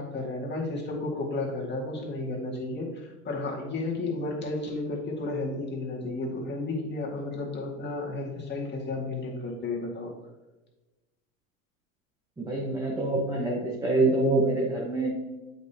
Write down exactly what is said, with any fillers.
कर रहा है ना, भाई सिस्टम को खोखला कर रहा है, वो सब नहीं करना चाहिए। पर हाँ, ये है कि वर्क लाइफ को लेकर के थोड़ा हेल्दी भी रहना चाहिए। तो हेल्दी के लिए आप मतलब अपना हेल्थ स्टाइल कैसे आप मेंटेन करते हो ये बताओ। भाई मैं तो अपना हेल्थ स्टाइल तो मेरे घर में